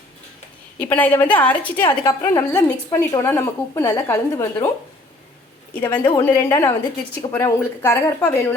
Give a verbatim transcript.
இப்போ நான் இதை வந்து அரைச்சிட்டு அதுக்கப்புறம் நல்லா மிக்ஸ் பண்ணிட்டோன்னா நமக்கு உப்பு நல்லா கலந்து வந்துடும். இதை வந்து ஒன்று ரெண்டாக நான் வந்து திரிச்சிக்க போகிறேன். உங்களுக்கு கரகரப்பாக வேணும்னா